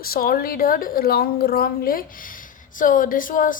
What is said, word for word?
soldered long wrongly. So this was